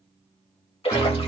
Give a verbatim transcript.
(no speech)